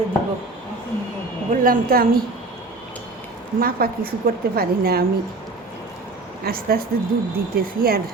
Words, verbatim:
দিব বললাম তো আমি মাপা কিছু করতে পারি না, আমি আস্তে আস্তে দুধ দিতেছি আর